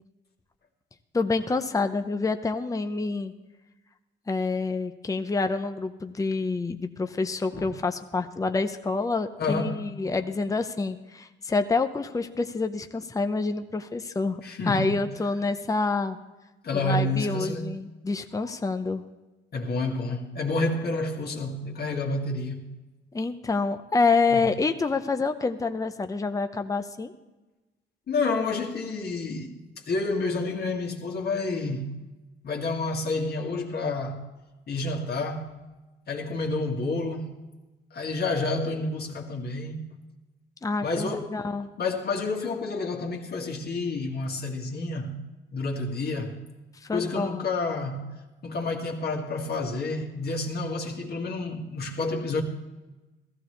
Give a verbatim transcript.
Tô bem cansada. Eu vi até um meme é, que enviaram no grupo de, de professor que eu faço parte lá da escola, Aham. que é dizendo assim, se até o cuscuz precisa descansar, imagina o professor. Aí eu tô nessa Tá na vibe de vibe descansar. hoje, descansando. É bom, é bom. É bom recuperar as forças, recarregar a bateria. Então, é, e tu vai fazer o quê no teu aniversário? Já vai acabar assim? Não, a gente, eu e meus amigos, né, minha esposa vai, vai dar uma saidinha hoje para ir jantar. Ela encomendou um bolo. Aí já já eu tô indo buscar também. Ah, que Mas, o- legal. mas, mas hoje eu fiz uma coisa legal também, que foi assistir uma sériezinha durante o dia, Foi coisa que eu bom. nunca, nunca mais tinha parado para fazer. Dizer assim, não, eu vou assistir pelo menos uns quatro episódios